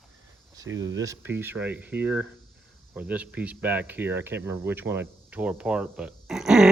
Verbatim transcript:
It's either this piece right here or this piece back here. I can't remember which one I tore apart, but